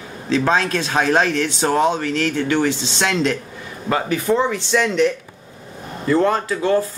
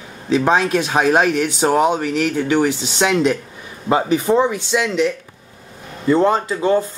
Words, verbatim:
The bank is highlighted, so all we need to do is to send it. But before we send it, you want to go